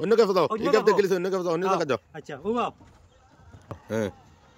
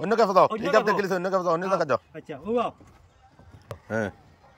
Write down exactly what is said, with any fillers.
Ono ka fatao. Ika te kiliso ono ka fatao ono ka jo. Acha, uga. Eh.